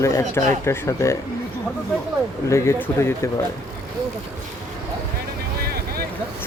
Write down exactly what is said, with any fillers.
একটা আরেকটার সাথে লেগে ছুটে যেতে পারে।